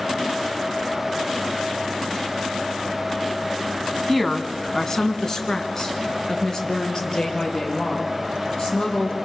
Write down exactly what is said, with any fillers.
Here are some of the scraps of Miss Burns' day-by-day log, smuggled